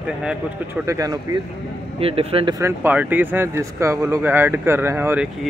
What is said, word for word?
हैं कुछ कुछ छोटे कैनोपीज, ये डिफरेंट डिफरेंट पार्टीज़ हैं जिसका वो लोग ऐड कर रहे हैं और एक ही